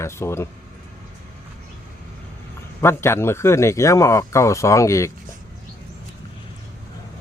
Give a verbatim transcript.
ศูนย์วันจันทร์เมื่อคืนนี่ยังมาออกเก้าสองอีก